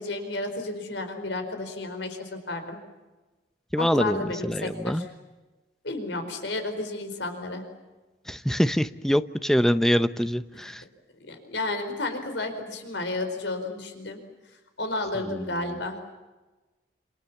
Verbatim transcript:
yaratıcı düşünen bir arkadaşın yanıma işe sokardım. Kimi Onlar alırdın da beni mesela yanına? destekler. Bilmiyorum işte yaratıcı insanları. Yok mu çevrende yaratıcı? Yani bir tane kız arkadaşım var yaratıcı olduğunu düşündüğüm. Onu alırdım Hmm. galiba.